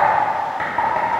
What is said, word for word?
(no speech)